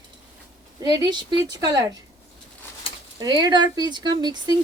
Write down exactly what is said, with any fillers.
reddish peach colour, red और peach का mixing